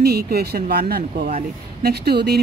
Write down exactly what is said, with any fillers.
Equation one అనుకోవాలి. Next దీని